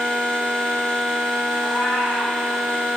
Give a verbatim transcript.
(no speech)